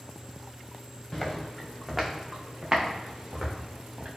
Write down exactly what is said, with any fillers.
(no speech)